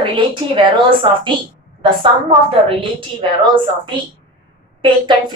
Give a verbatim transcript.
relative errors of the the sum of the relative errors of the taken